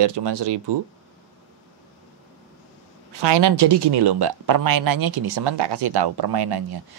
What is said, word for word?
bayar cuma seribu. Finance jadi gini loh Mbak, permainannya gini, semen tak kasih tahu permainannya.